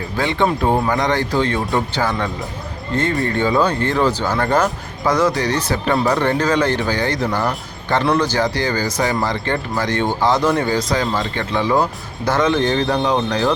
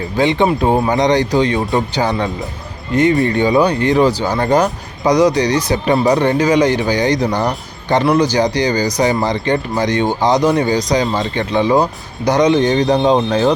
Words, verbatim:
Welcome to మన రైతు YouTube channel. ఈ వీడియోలో ఈరోజు అనగా పదో తేదీ సెప్టెంబర్ రెండు వేల ఇరవై ఐదున కర్నూలు జాతీయ వ్యవసాయ మార్కెట్ మరియు ఆదోని వ్యవసాయ మార్కెట్లలో ధరలు ఏ విధంగా ఉన్నాయో